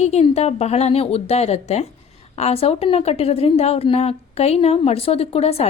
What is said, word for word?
ಈಗಿಂತ ಬಹಳನೇ ಉದ್ದ ಇರುತ್ತೆ. ಆ ಸೌಟನ್ನು ಕಟ್ಟಿರೋದ್ರಿಂದ ಅವ್ರನ್ನ ಕೈನ ಮಡಿಸೋದಕ್ಕೆ ಕೂಡ ಸಾಧ್ಯ.